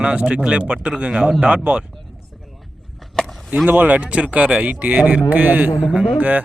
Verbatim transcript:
நான் ஸ்ட்ரிக்லே பட்டுருக்குங்க. Dot ball. இந்த பால் அடிச்சிருக்காரு, ஹைட் ஏறி இருக்கு. அங்கே